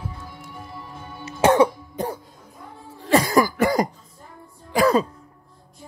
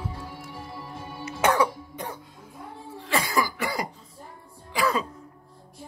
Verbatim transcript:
(no speech)